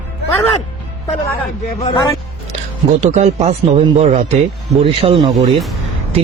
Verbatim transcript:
গতকাল পাঁচ নভেম্বর রাতে বরিশাল নগরীর